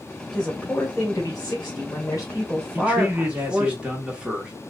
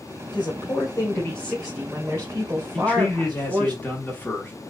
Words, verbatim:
It is a poor thing to be sixty when there's people far. He treated it as he had done the first.